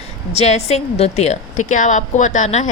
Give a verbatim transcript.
जयसिंह द्वितीय। ठीक है, अब आपको बताना है